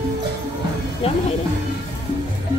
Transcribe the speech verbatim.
Y'all made it.